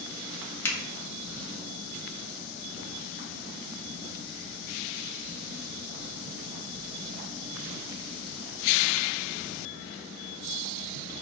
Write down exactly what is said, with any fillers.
(no speech)